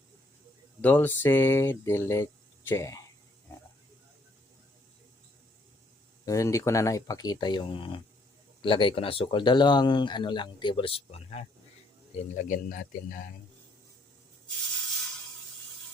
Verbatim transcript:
Dulce de leche. So, hindi ko na naipakita yung lagay ko na asukal. Dalawang ano lang, tablespoon ha. Then lagyan natin ng